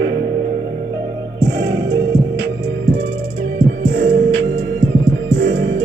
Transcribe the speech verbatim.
(no speech)